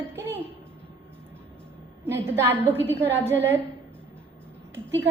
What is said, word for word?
की नाही, नाही तर दात बघ किती खराब झालेत, किती